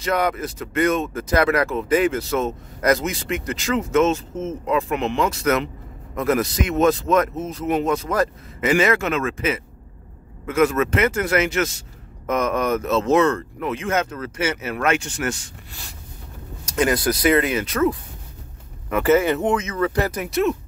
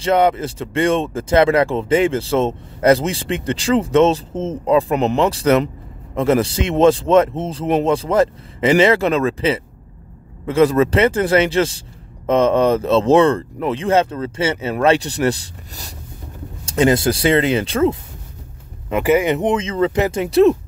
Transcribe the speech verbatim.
job is to build the tabernacle of David. So as we speak the truth, those who are from amongst them are going to see what's what, who's who and what's what, and they're going to repent. Because repentance ain't just uh, a, a word. No, you have to repent in righteousness and in sincerity and truth. Okay, and who are you repenting to?